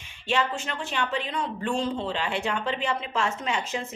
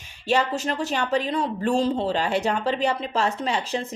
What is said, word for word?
या कुछ ना कुछ यहाँ पर यू नो ब्लूम हो रहा है, जहाँ पर भी आपने पास्ट में एक्शंस